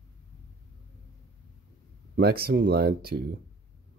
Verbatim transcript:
Maximum line two.